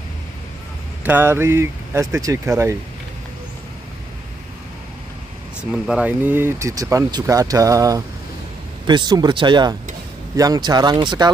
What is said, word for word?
dari S T J Garai. Sementara ini di depan juga ada bis Sumberjaya yang jarang sekali